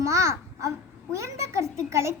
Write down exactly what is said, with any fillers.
உயர்ந்த கருத்துக்களை